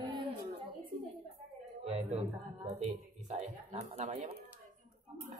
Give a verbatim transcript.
Ya itu berarti bisa ya. Nam namanya apa?